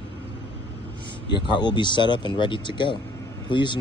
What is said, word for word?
Your cart will be set up and ready to go. Please